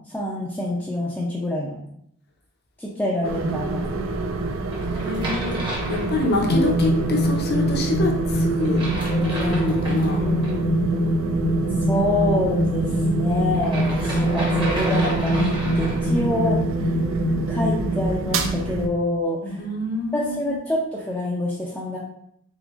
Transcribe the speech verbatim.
さんセンチよんセンチぐらいのちっちゃいラベンダーが。やっぱり巻き時ってそうするとしがつになるのかな。そうですね、しがつぐらいかなって一応書いてありましたけど、私はちょっとフライングしてさんが